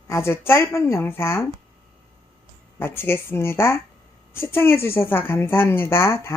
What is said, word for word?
아주 짧은 영상 마치겠습니다. 시청해 주셔서 감사합니다.